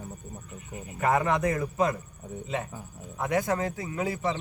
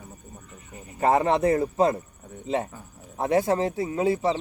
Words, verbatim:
നമുക്ക് മക്കൾക്കോ, കാരണം അത് എളുപ്പമാണ് അല്ലേ? അതേ സമയത്ത് നിങ്ങൾ ഈ പറഞ്ഞ